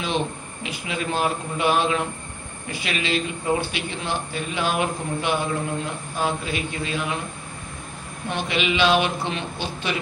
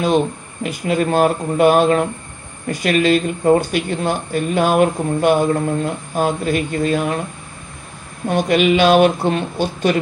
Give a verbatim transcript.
മിഷണറിമാർക്കുണ്ടാകണം, mission ലീഗിൽ പ്രവർത്തിക്കുന്ന എല്ലാവർക്കും ഉണ്ടാകണമെന്ന് ആഗ്രഹിക്കുകയാണ്. നമുക്കെല്ലാവർക്കും ഒത്തൊരു